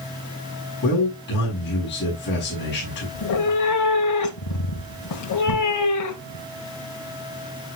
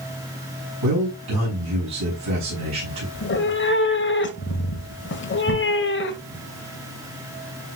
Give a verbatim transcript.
Well done, you Zip Fascination two.